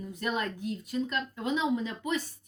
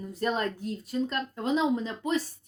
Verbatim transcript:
взяла дівчинка, вона у мене постійно